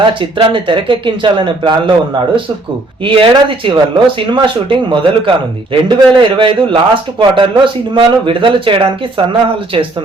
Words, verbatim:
ఆ చిత్రాన్ని తెరకెక్కించాలనే ప్లాన్ లో ఉన్నాడు సుక్కు. ఈ ఏడాది చివర్లో సినిమా షూటింగ్ మొదలు కానుంది. రెండు వేల ఇరవై ఐదు లాస్ట్ క్వార్టర్ లో సినిమాను విడుదల చేయడానికి సన్నాహాలు చేస్తున్నారు.